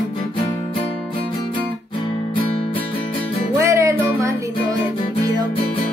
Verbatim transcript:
Muere lo más lindo de mi vida.